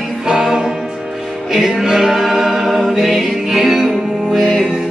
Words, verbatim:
In love.